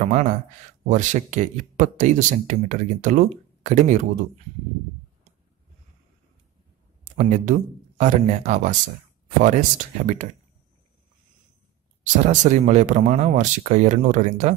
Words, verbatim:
ಪ್ರಮಾಣ ವರ್ಷಕ್ಕೆ ಇಪ್ಪತ್ತೈದು ಸೆಂಟಿಮೀಟರ್ಗಿಂತಲೂ ಕಡಿಮೆ ಇರುವುದು. ಒಂದನೇದ್ದು ಅರಣ್ಯ ಆವಾಸ, ಫಾರೆಸ್ಟ್ ಹ್ಯಾಬಿಟೇಟ್. ಸರಾಸರಿ ಮಳೆಯ ಪ್ರಮಾಣ ವಾರ್ಷಿಕ ಎರಡುನೂರರಿಂದ